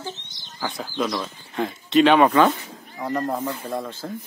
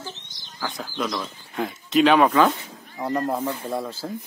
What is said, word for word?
আচ্ছা ধন্যবাদ। হ্যাঁ, কি নাম আপনার? আমার নাম মোহাম্মদ বেলাল হোসেন।